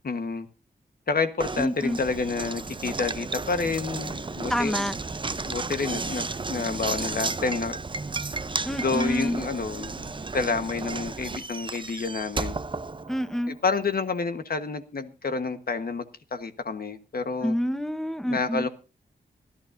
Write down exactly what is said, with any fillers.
Mm. Tsaka importante rin Mm. talaga na nagkikita-kita pa rin, buti Tama. buti rin na na nahalimbawa na last time na though Mm. yung ano, kalamay ng kaibi ng kaibigan namin, eh, Mm. parang dun lang kami masyadong nag nagkaroon ng time na magkita-kita kami, pero Hmm, mm. nakakalung